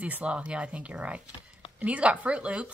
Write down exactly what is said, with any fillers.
Slow. Yeah, I think you're right. And he's got Fruit Loops.